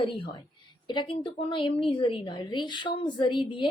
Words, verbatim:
জারি হয়, এটা কিন্তু কোনো এমনি জারি নয়, রেশম জারি দিয়ে